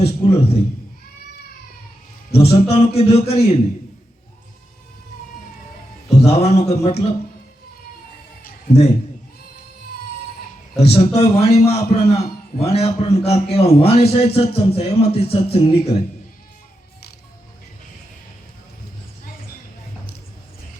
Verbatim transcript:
સ્કૂલર થઈ જો સંતાનો કીધું કરીએ ને તો જવાનો કોઈ મતલબ નહીં. સંતો વાણીમાં આપણને વાણી આપણને કાંક કહેવા વાણી સહિત સત્સંગ છે એમાંથી સત્સંગ નીકળે.